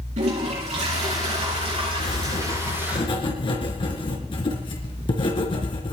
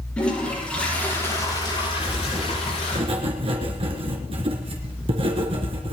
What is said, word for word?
(no speech)